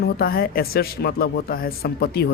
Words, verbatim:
होता है एसेट्स मतलब होता है संपत्ति।